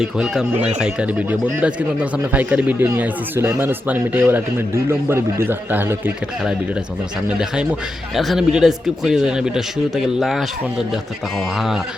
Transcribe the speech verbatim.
Welcome to my ফাইকারি video. বন্ধুরা আজকে তোমাদের সামনে ফাইকারি ভিডিও নিয়ে আসছি সুলাইমান ওসমান মিটাইওয়ালা টিমের দুই নম্বর ভিডিও একটা হলো ক্রিকেট খেলার ভিডিওটা তোমাদের সামনে দেখাইমু। এখানে ভিডিওটা স্কিপ করিয়ে যায় না, ভিডিওটা শুরু থেকে লাস্ট পর্যন্ত দেখতে থাকো। হ্যাঁ